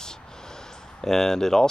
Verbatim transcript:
And it also